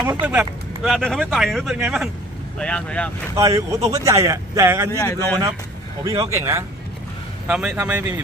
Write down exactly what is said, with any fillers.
มันรู้สึกแบบเวลาเดินเขาไม่ต่อยรู้สึกไงบ้างต่อยยากต่อยยากต่อยโอ้โหตัวก็ใหญ่อะใหญ่กันยี่สิบโลนะครับโอ้พี่เขาเก่งนะถ้าไม่ถ้าไม่มี